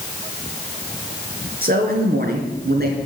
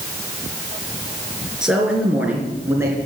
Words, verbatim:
So in the morning, when they